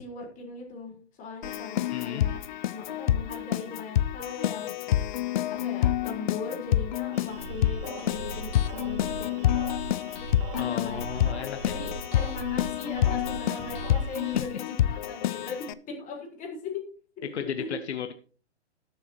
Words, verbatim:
working gitu, soalnya kan hmm. apa ya, menghargai mereka yang apa ya, lembur, jadinya waktunya itu oh enak ya. Terima kasih atas usaha mereka, saya juga diciptakan di tim aplikasi ikut jadi flexible